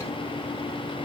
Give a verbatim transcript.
(no speech)